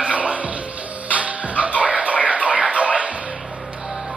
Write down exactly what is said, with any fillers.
Toma, toma, toma, toma.